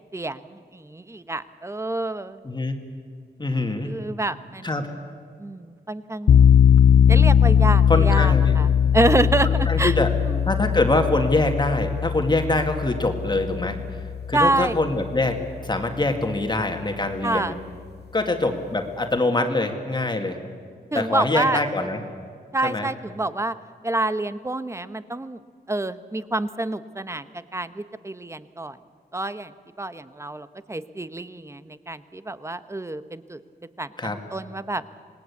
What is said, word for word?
เสียง อย่างงี้อีกอะ เออ อือฮึ อื้อฮือ คือแบบมัน ครับ อืม ค่อนข้าง จะเรียกว่ายาก กค่็ยอนข้าางอะค่ะ เออ ค่อนข้างที่จะ ถ้า ถ้าเกิดว่าคนแยกได้ ถ้าคนแยกได้ก็คือจบเลยถูกไหม? คืใชอถ้า ถ้าค่ นแบบแยก สามารถแยกตรงนี้ได้อะในการคเร่ียนอะ ะ ก็จะจบแบบอัตโนมัติเลย ง่ายเลย แถตึงขอให้แยบอกว่า กได้ก่อนนะ ใใช่ไหม? ช่ ๆ ถึงบอกว่าเวลาเรียนพวกเนี้ยมันต้อง เอ่อ มีความสนุกสนานกับการที่จะไปเรียนก่อน ก็อย่างที่บอก อย่างเรา เราก็ใช้ซีรีส์ไงในการที่แบบว่า เออ เป็นจุด เป็นสารตคั้รับ งต้นว่าแบบ